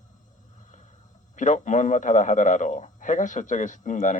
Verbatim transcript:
비록 먼 못하다 하더라도 해가 서쪽에서 뜬다는